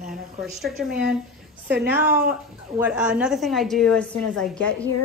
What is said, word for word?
And of course, Stricter Man. So now what, uh, another thing I do as soon as I get here